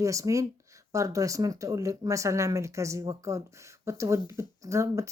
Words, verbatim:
ياسمين برضه ياسمين تقول لك مثلا نعمل كذا وتنظم